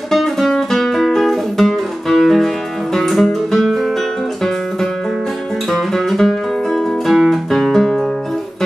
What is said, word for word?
(no speech)